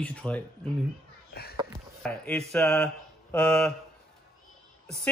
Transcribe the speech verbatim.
继续吹，嗯，it's uh uh.